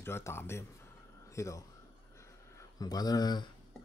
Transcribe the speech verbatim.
咗一啖添，呢度唔怪得咧。